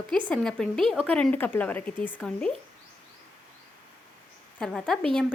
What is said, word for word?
శనగపిండి ఒక రెండు కప్పుల వరకు తీసుకోండి. తర్వాత బియ్యం